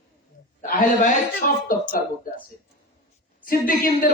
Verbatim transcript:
আহলে বায়াত সব তকতার মধ্যে আছে। সিদ্দিকীনদের